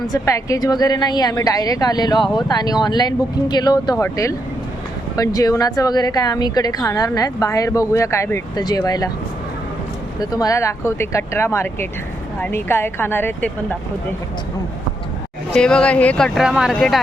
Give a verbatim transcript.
आमचं पॅकेज वगैरे नाही आहे, आम्ही डायरेक्ट आलेलो आहोत आणि ऑनलाईन बुकिंग केलं होतं हॉटेल, पण जेवणाचं वगैरे काय आम्ही इकडे खाणार नाहीत, बाहेर बघूया काय भेटतं जेवायला. तर तुम्हाला दाखवते कटरा मार्केट आणि काय खाणार आहेत ते पण दाखवते. हे बघा, हे कटरा मार्केट आहे.